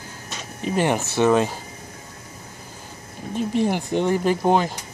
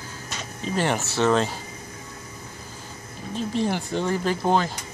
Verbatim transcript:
You being silly. You being silly, big boy?